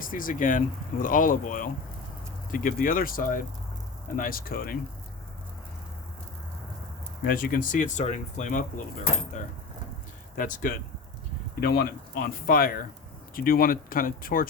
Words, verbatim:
mix these again with olive oil to give the other side a nice coating. As you can see, it's starting to flame up a little bit right there. That's good. You don't want it on fire, but you do want to kind of torch